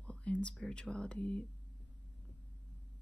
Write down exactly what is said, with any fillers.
well, in spirituality,